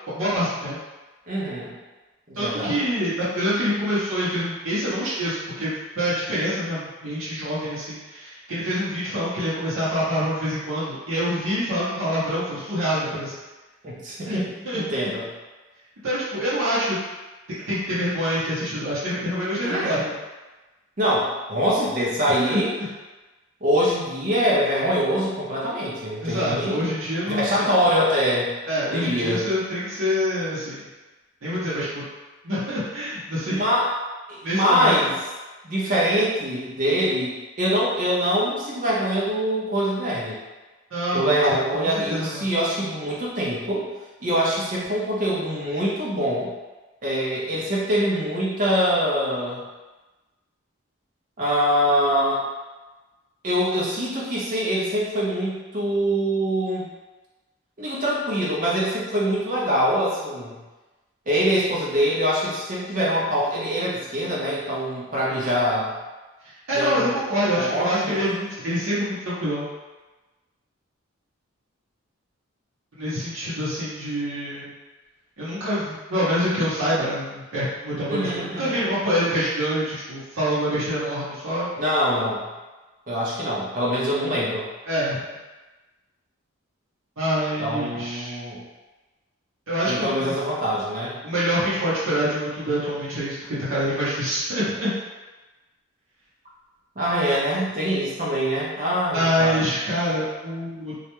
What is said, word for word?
Bosta. Uhum. Tanto Verdade. que, eu lembro que ele começou, ele fez, esse eu não esqueço, porque a diferença na gente jovem, assim, que ele fez um vídeo falando que ele ia começar a falar palavrão de vez em quando, e aí eu vi ele falando palavrão, foi surreal na cabeça. Sim, entendo. Então, tipo, eu não acho que tem que ter vergonha de assistir, acho que tem que ter vergonha de assistir agora. Não, com certeza, aí, hoje em dia é vergonhoso completamente. Exato, hoje em dia não... É vexatório até. É, hoje em dia você tem que ser, assim, nem vou dizer, mas, tipo... assim, mas, mas diferente dele, eu não, eu não sinto vergonha do Coisa de Nerd. Não, eu vergonha disso e eu acho muito tempo. E eu acho que sempre foi um conteúdo muito bom. É, ele sempre teve muita... Uh, eu, eu sinto que se, ele sempre foi muito... Não digo tranquilo, mas ele sempre foi muito legal, assim. Ele e a esposa dele, eu acho que eles sempre tiveram uma pauta. Ele, ele é de esquerda, né? Então, pra mim já... É, já não, eu não concordo. Eu acho, eu acho que ele, ele sempre é muito tranquilo. Nesse sentido, assim, de... Eu nunca, pelo menos o que eu saiba, né? É, muita coisa. Uhum. Nunca vi uma polêmica gigante, tipo, falando uma besteira enorme só. Não, não. Eu acho que não. Pelo menos eu não lembro. É. Mas... Então... Eu acho que talvez essa vantagem, né? O melhor que a gente pode esperar de um youtuber atualmente é isso, porque tá cada vez mais difícil. Ah, é, né? Tem isso também, né? Ah, mas, cara, o...